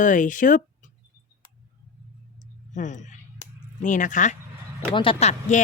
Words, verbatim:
เลยชึบนี่นะคะเดี๋ยวผมจะตัดแยก